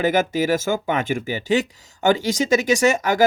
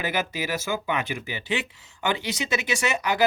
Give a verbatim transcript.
पड़ेगा तेरह सौ पाँच रुपया। ठीक, और इसी तरीके से अगर